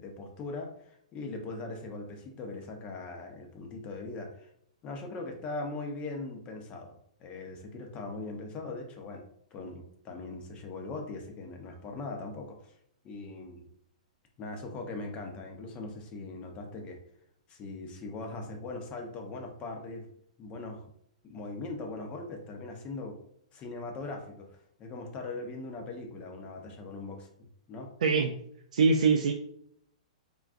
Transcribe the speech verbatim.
de postura y le puedes dar ese golpecito que le saca el puntito de vida. No, yo creo que está muy bien pensado. El Sekiro estaba muy bien pensado, de hecho, bueno, fue un- también se llevó el GOTY, así que no, no es por nada tampoco. Y nada, es un juego que me encanta. Incluso no sé si notaste que si, si vos haces buenos saltos, buenos parries, buenos movimientos, buenos golpes, termina siendo cinematográfico. Es como estar viendo una película, una batalla con un box, ¿no? Sí, sí, sí, sí.